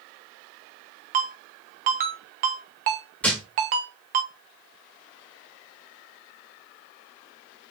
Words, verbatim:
(no speech)